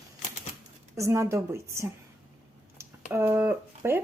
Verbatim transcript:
знадобиться.